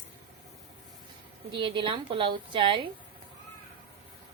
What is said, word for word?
দিয়ে দিলাম পোলাও চাল,